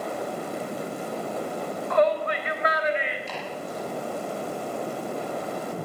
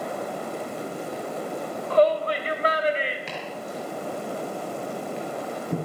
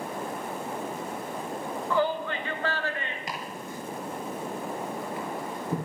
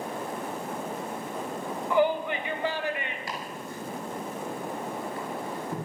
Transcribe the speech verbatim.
(no speech)